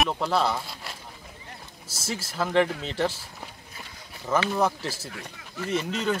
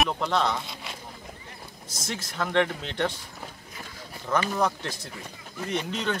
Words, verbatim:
లోపల six hundred metres run walk test ఇది ఇది ఎండ్యూరెన్స్